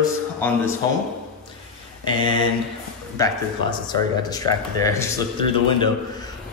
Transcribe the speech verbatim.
on this home. And back to the closet. Sorry, I got distracted there. I just looked through the window.